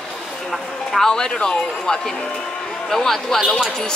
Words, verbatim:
ဒီမှာဒါအောင်ပဲတော်တော်ဟိုဟာဖြစ်နေတယ်လုံးဝသူကလုံးဝ juicy